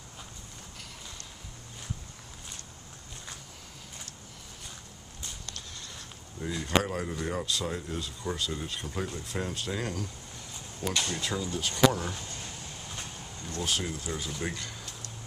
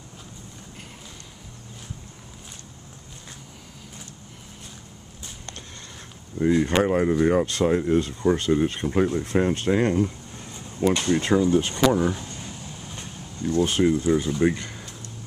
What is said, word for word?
The highlight of the outside is, of course, that it's completely fenced, and once we turn this corner, you will see that there's a big